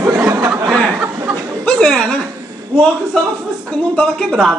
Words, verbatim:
É. Pois é, né? O óculos tava, não tava quebrado.